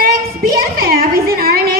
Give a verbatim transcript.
Next, B F F is in our next